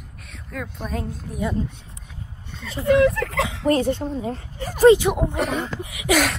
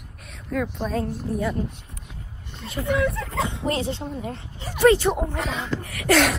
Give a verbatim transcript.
We were playing the um. Wait, is there someone there? Rachel! Oh my god!